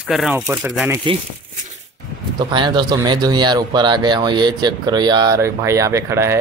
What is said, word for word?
कर रहा हूँ ऊपर तक जाने की। तो फाइनल दोस्तों मैं जो यार ऊपर आ गया हूँ, ये चेक करो यार भाई यहाँ पे खड़ा है।